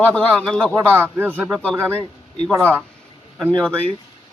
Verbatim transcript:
తర్వాత నెలలో కూడా దేశ సభ్యత్వాలు కానీ ఇవి కూడా అన్నీ అవుతాయి.